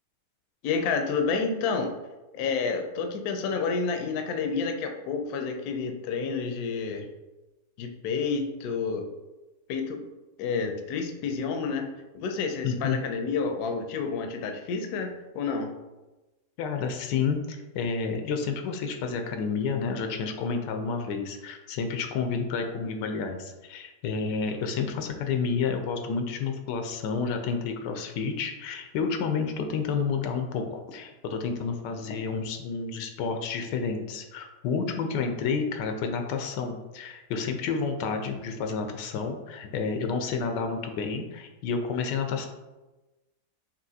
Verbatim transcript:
E aí, cara, tudo bem? Então, é, tô aqui pensando agora em ir na, ir na academia daqui a pouco, fazer aquele treino de, de peito, peito, é, tríceps e ombro, né? E você, você faz Uhum. academia ou, ou algo do tipo, alguma atividade física ou não? Cara, sim, é, eu sempre gostei de fazer academia, né? Eu já tinha te comentado uma vez. Sempre te convido para ir comigo, aliás. É, eu sempre faço academia, eu gosto muito de musculação, já tentei CrossFit. Eu ultimamente estou tentando mudar um pouco. Eu estou tentando fazer uns, uns esportes diferentes. O último que eu entrei, cara, foi natação. Eu sempre tive vontade de fazer natação. É, eu não sei nadar muito bem e eu comecei natação